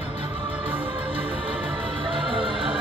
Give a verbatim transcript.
(no speech)